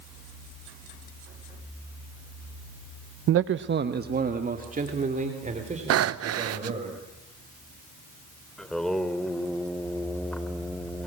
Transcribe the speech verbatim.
Neckarsulm is one of the most gentlemanly and efficient actors on the road. Hello.